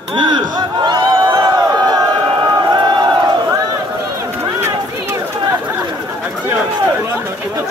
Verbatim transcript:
Marsch! Acción!